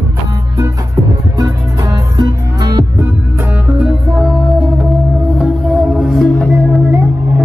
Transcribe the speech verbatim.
(no speech)